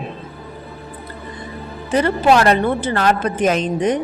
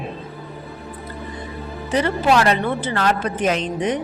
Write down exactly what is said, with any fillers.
திருப்பாடல் நூற்று நாற்பத்தி ஐந்து